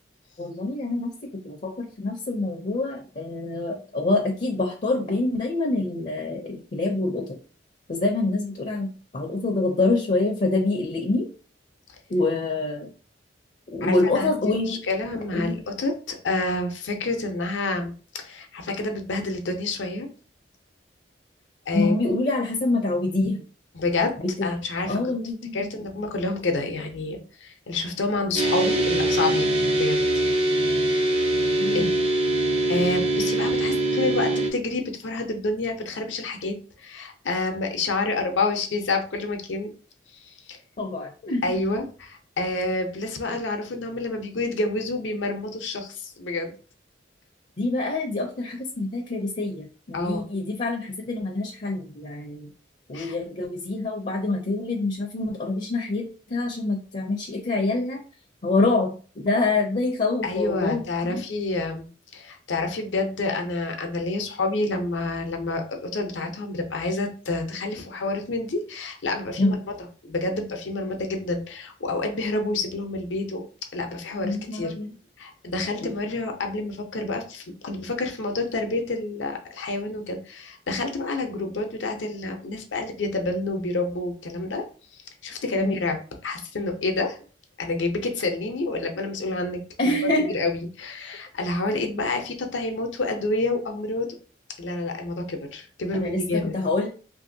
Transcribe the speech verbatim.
والله أنا نفسي كنت بافكّر في نفس الموضوع، آآ هو أكيد باحتار بين دايمًا ال الكلاب والقطط، بس دايمًا الناس بتقول عن على القطط غدّارة شوية، فده بيقلقني و عارفة أنا والقطط عندي وال مشكلة مع قولي. القطط آآ فكرة إنها عارفة كده بتبهدل الدنيا شوية؟ ما هُم آآ بيقولوا لي على حسب ما تعوّديها، بجد؟ أنا بتب مش عارفة آه كنت والله. افتكرت إن هُم كلّهم كده، يعني اللي شُفتهم عند صحابي لأ صعبين بجد. أن آآ بُصّي بقى بتحسّي طول الوقت بتجري، بتفرهد الدنيا، بتخربش الحاجات، آمم إشعار أربعة وعشرين ساعة في كل مكان. طبعًا. أيوه، آآ plus بقى اللي أعرفه إن هُم لمّا بييجوا يتجوّزوا بيمرمطوا الشخص بجد. دي بقى دي أكتر حاجة سمعتها كارثية، آه. دي دي فعلًا حسّيت إن ما لهاش حل يعني، ويا تجوّزيها وبعد ما تولد مش عارفة ما تقرّبيش ناحيتها عشان ما تعملش إيه في عيالها، هو رعب، ده ده يخوّف أيوه، والله. تعرفي تعرفي بجد أنا أنا ليّا صحابي لمّا لمّا القطط بتاعتهم بتبقى عايزة ت تخلِّف وحوارات من دي، لأ بيبقى في إمم. مرمطة، بجد بيبقى في مرمطة جدًا، وأوقات بيهربوا ويسيبوا لهم البيت و لأ بيبقى في حوارات يا نهار كتير. أبيض! دخلت مرّة قبل ما أفكّر بقى ف كنت بافكّر في موضوع تربية ال الحيوان وكده، دخلت بقى على الجروبات بتاعة ال الناس بقى اللي بيتبنّوا وبيربّوا والكلام ده، شُفت كلام إمم. يرعب، حسّيت إنه إيه ده! أنا جايباكِ تسلّيني والّا أبقى أنا مسؤول عنِّك؟ الموضوع كبير أوي. اللي هو لقيت بقى في تطعيمات وأدوية وأمراض لا، لا، لأ، الموضوع كبر، كبر أنا منّي لسه جامد. كنت هاقول